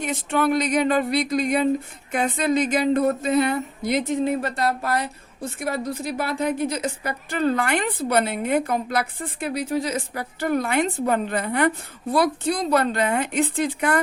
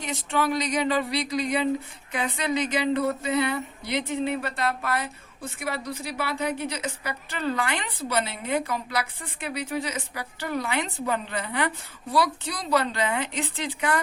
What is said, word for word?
कि strong ligand और week ligand कैसे लिगेंड होते हैं, ये चीज़ नहीं बता पाए। उसके बाद दूसरी बात है कि जो स्पेक्ट्रल लाइंस बनेंगे कॉम्प्लेक्सेस के बीच में, जो स्पेक्ट्रल लाइंस बन रहे हैं वो क्यों बन रहे हैं, इस चीज़ का